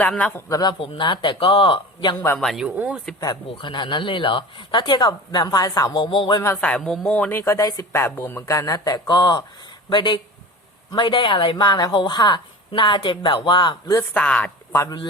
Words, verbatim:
ตามนะผมสำหรับผมนะแต่ก็ยังแบบหวั่นอยู่อู้สิบแปดบวกขนาดนั้นเลยเหรอถ้าเทียบกับแวมไพร์สาวโมโม่เว้นภาษาโมโม่นี่ก็ได้สิบแปดบวกเหมือนกันนะแต่ก็ไม่ได้ไม่ได้อะไรมากนะเพราะว่าน่าจะแบบว่าเลือดสาดความรุน